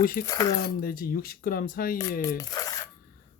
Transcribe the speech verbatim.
오십 그램 내지 육십 그램 사이에